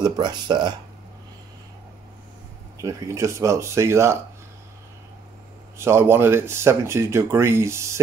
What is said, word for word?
the breast there. So if you can just about see that. So I wanted it seventy degrees